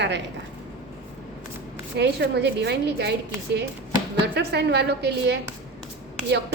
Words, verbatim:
रहेगा। ईश्वर मुझे divinely guide कीजिए। वाटर साइन वालों के लिए ये